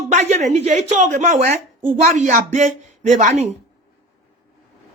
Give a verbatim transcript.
ba ye me ni je ito ge ma we uwa bi abe be ba ni